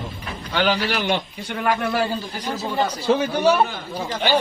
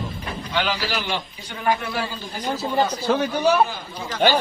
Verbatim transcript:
আলহামদুলিল্লাহ কিছু লাগলে কিন্তু কিছু ছবি তুলো।